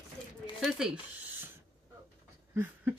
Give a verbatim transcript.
Sissy, shh. Oh.